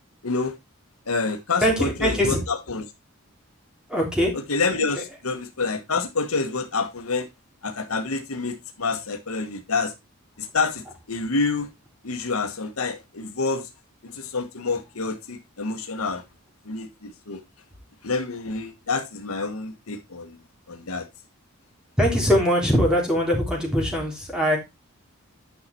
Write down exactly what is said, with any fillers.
You know, uh, cancel Thank you. culture Thank is you. what happens. Okay. Okay, let me just drop this point. Like cancel culture is what happens when accountability meets mass psychology. That's it starts with a real issue and sometimes evolves into something more chaotic, emotional, and punitive. So let me. That is my own take on on that. Thank you so much for that your wonderful contributions. I